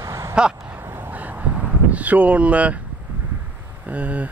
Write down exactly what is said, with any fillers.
Ha! Schon äh,